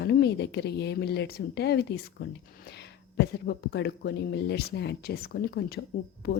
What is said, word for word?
మీ దగ్గర ఏ మిల్లెట్స్ ఉంటే అవి తీసుకోండి. పెసరపప్పు కడుక్కొని మిల్లెట్స్ని యాడ్ చేసుకొని కొంచెం ఉప్పు